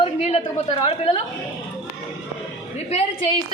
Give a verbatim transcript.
నీళ్ళు ఎత్తుకుపోతారు ఆడపిల్లలు రిపేర్ చేయిస్తే